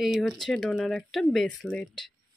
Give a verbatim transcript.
এই হচ্ছে ডোনার একটা ব্রেসলেট।